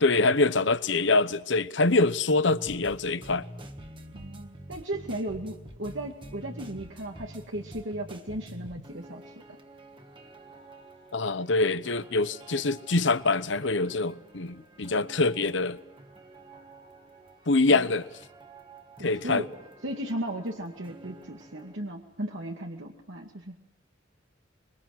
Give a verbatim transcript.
对，还没有找到解药这这一，还没有说到解药这一块。但之前有一，我在我在剧集里看到它是可以吃一个药可以坚持那么几个小时的。啊，对，就有就是剧场版才会有这种嗯比较特别的、不一样的可以看。所以剧场版我就想绝对主线，真的很讨厌看这种，哇，就是